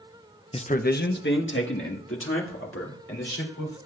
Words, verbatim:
His provisions being taken in, the time proper, and the ship will